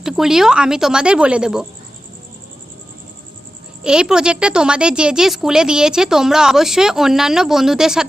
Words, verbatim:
গুলিও আমি তোমাদের বলে দেব। এই প্রজেক্টটা তোমাদের যে যে স্কুলে দিয়েছে তোমরা অবশ্যই অন্যান্য বন্ধুদের সাথে